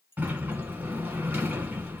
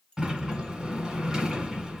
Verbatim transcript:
(no speech)